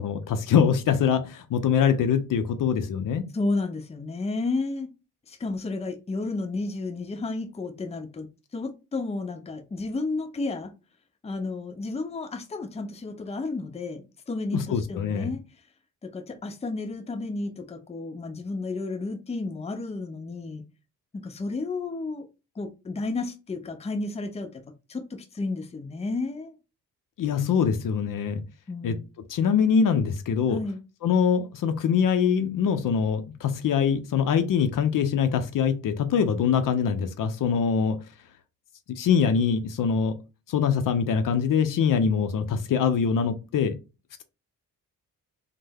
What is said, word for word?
の、助けをひたすら求められてるっていうことですよね。そうなんですよね。しかもそれが夜のにじゅうにじはん以降ってなると、ちょっともうなんか自分のケア、あの、自分も明日もちゃんと仕事があるので、勤めま、そうで人としてすよね。のね。だから、ちゃ明日寝るためにとか、こう、ま、自分のいろいろルーティンもあるのに、なんかそれをこう台無しっていうか、介入されちゃうとやっぱちょっときついんですよね。いや、そうですよね。うん。えっと、ちなみになんですけど、はい。そのその組合のその助け合い、その IT に関係しない助け合いって、例えばどんな感じなんですか？その、す深夜にその相談者さんみたいな感じで、深夜にもその助け合うようなのって、ふつ